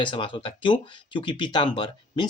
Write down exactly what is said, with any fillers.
समास होता है। क्यों? क्योंकि पीताम्बर मीन्स